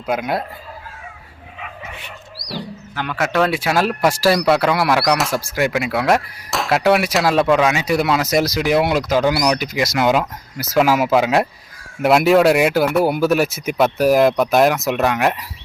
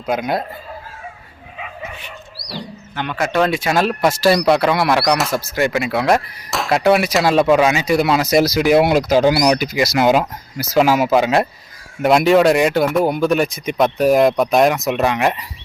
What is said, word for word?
பாருங்கள். நம்ம Kattavandi channel first time பார்க்குறவங்க மறக்காமல் சப்ஸ்கிரைப் பண்ணிக்கோங்க. கட்டவண்டி சேனலில் போடுற அனைத்து விதமான சேல்ஸ் வீடியோவும் உங்களுக்கு தொடர்ந்து நோட்டிஃபிகேஷன் வரும், மிஸ் பண்ணாமல் பாருங்கள். இந்த வண்டியோட ரேட்டு வந்து ஒம்பது லட்சத்தி பத்து பத்தாயிரம் சொல்கிறாங்க.